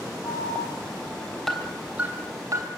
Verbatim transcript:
(no speech)